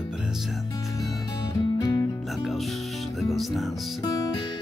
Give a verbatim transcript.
presente, la causa de constance.